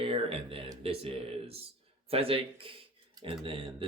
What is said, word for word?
And then this is Fezzik. And then this